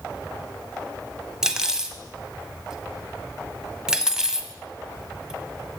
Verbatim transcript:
(no speech)